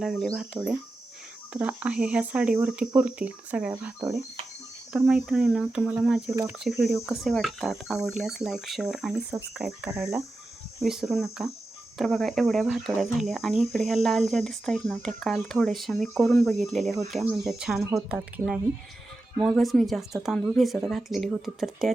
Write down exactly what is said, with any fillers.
लागले भातोड्या तर आहे ह्या साडीवरती पुरतील सगळ्या भातोड्या. तर मैत्रिणींनो, तुम्हाला माझे व्लॉगचे व्हिडिओ कसे वाटतात, आवडल्यास लाईक शेअर आणि सबस्क्राईब करायला विसरू नका. तर बघा एवढ्या भातोड्या झाल्या आणि इकडे ह्या लाल ज्या दिसत आहेत ना त्या काल थोड्याशा मी करून बघितलेल्या होत्या म्हणजे छान होतात की नाही, मगच मी जास्त तांदूळ भिजत घातलेली होती. तर त्या